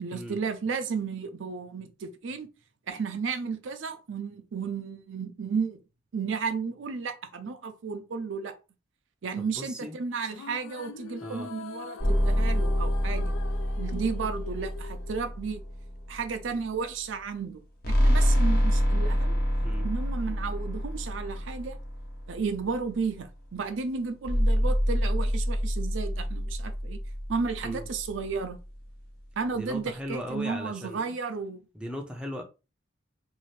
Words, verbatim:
امم الاختلاف لازم يبقوا متفقين، احنا هنعمل كذا ون... ون... نقول لا، هنقف ونقول له لا. يعني طب مش انت بصي. تمنع الحاجة وتيجي الام اه من ورا تديها له او حاجة. دي برضو لا، هتربي حاجة تانية وحشة عنده. احنا بس مش الاهم ان امم هم ما نعودهمش على حاجة يكبروا بيها، وبعدين نيجي نقول ده الواد طلع وحش. وحش ازاي؟ ده احنا مش عارفة ايه. ماما الحاجات امم الصغيرة، انا دي ضد نقطة حلوة حكاية ان قوي، هو علشان صغير و... دي نقطة حلوة